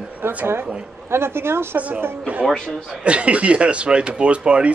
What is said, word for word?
at okay. some point. Anything else? Anything? So, divorces? Yes, right. Divorce parties.